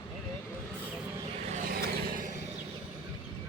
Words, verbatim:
(no speech)